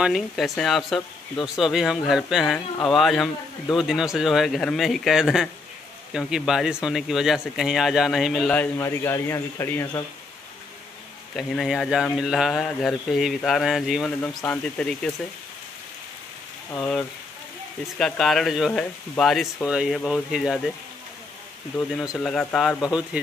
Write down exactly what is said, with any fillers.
Morning, कैसे हैं आप सब दोस्तों। अभी हम घर पे हैं और आज हम दो दिनों से जो है घर में ही कैद हैं, क्योंकि बारिश होने की वजह से कहीं आ जा नहीं मिल रहा है। हमारी गाड़ियां भी खड़ी हैं, सब कहीं नहीं आ जा मिल रहा है। घर पे ही बिता रहे हैं जीवन एकदम शांति तरीके से। और इसका कारण जो है बारिश हो रही है बहुत ही ज़्यादा, दो दिनों से लगातार बहुत ही